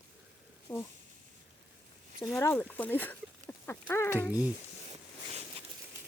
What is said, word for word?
О, це не равлик фонив. Та ні.